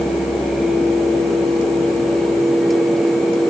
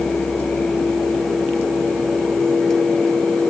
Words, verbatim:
(no speech)